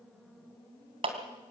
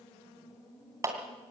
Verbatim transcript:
(no speech)